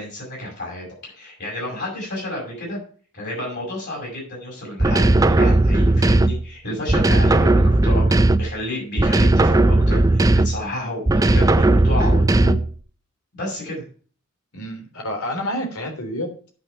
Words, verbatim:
سِنّك في حياتك، يعني لو ما حدش فشل قبل كده، كان هيبقى الموضوع صعب جدًا يوصل لإن حد طبعًا أي فاهمني، الفشل بيخلّيك بيخلّيك تفهم أكتر، بتصحّحه وبتقع بس كده. إمم، آه، أنا معاك في الحتّة ديّة.